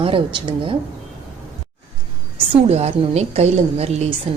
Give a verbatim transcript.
ஆற வச்சுடுங்க. சூடு ஆறணுன்னே கையில் இந்த மாதிரி லேசாக